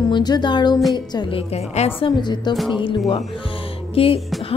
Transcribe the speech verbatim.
मुंझदाड़ों में चले गए। ऐसा मुझे तो फील हुआ कि